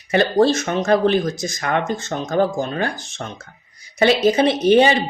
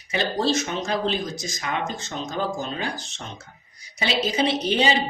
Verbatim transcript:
তাহলে ওই সংখ্যাগুলি হচ্ছে স্বাভাবিক সংখ্যা বা গণনা সংখ্যা। তাহলে এখানে এ আর